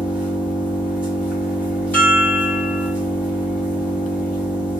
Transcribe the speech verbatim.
(no speech)